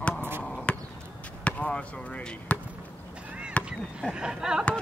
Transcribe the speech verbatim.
Oh, oh, it's already.